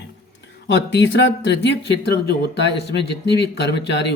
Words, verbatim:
और तीसरा तृतीय क्षेत्र जो होता है, इसमें जितनी भी कर्मचारी